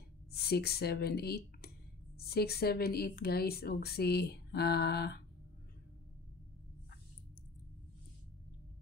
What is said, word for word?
six, seven, eight. six, seven, eight guys. Og si uh,